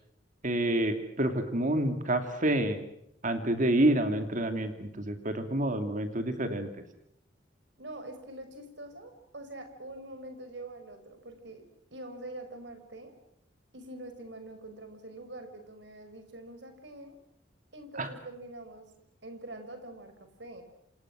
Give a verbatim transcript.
eh, pero fue como un café antes de ir a un entrenamiento, entonces fueron como dos momentos diferentes. No, es que lo chistoso, o sea, un momento llevó al otro, porque íbamos a ir a tomar té y si no estoy mal no encontramos el lugar que tú me habías dicho en Usaquén, entonces terminamos entrando a tomar café.